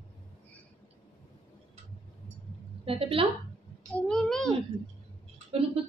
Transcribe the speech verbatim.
रहते पिलाओ।